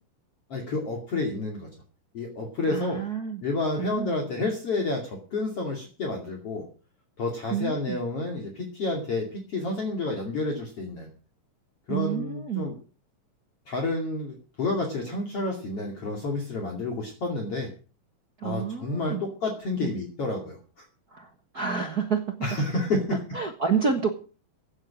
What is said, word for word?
아니 그 어플에 있는 거죠. 이 어플에서 아. 일반 음. 회원들한테 헬스에 대한 접근성을 쉽게 만들고 더 자세한 음. 내용은 이제 피티한테 피티 선생님들과 연결해 줄 수 있는 그런 음. 좀 다른 부가가치를 창출할 수 있는 그런 서비스를 만들고 싶었는데 아 정말 아. 똑같은 게 이미 있더라고요. 완전 똑